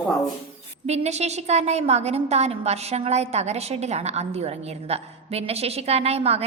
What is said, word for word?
ഓഫാവും. ഭിന്നശേഷിക്കാരനായ മകനും താനും വർഷങ്ങളായി തകര ഷെഡിലാണ് അന്തിയുറങ്ങിയിരുന്നത്. ഭിന്നശേഷിക്കാരനായ മകൻ